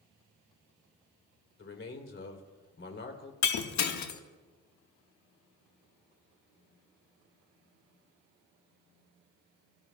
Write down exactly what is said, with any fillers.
The remains of monarchical